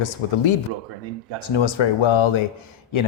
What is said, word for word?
with a lead broker, and they got to know us very well. They, you